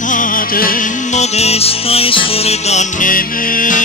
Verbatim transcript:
modesta e sordonneme